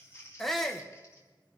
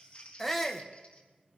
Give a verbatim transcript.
Hey!